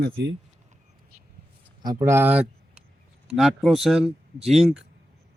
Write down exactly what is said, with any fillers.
નથી. આપણા નાઇટ્રોસેલ, ઝીંક